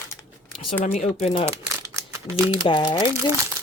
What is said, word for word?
So let me open up the bag.